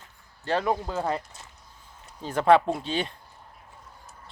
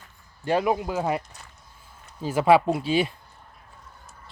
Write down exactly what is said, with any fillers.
เดี๋ยวลงเบอร์ให้นี่สภาพปุ้งกี้